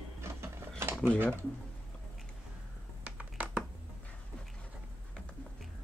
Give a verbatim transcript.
Друзья.